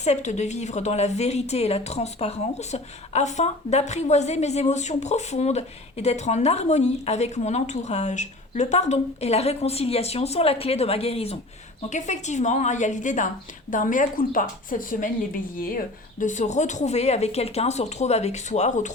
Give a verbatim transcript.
J'accepte de vivre dans la vérité et la transparence afin d'apprivoiser mes émotions profondes et d'être en harmonie avec mon entourage. Le pardon et la réconciliation sont la clé de ma guérison. Donc effectivement, hein, il y a l'idée d'un, d'un mea culpa cette semaine, les béliers, euh, de se retrouver avec quelqu'un, se retrouver avec soi, retrouver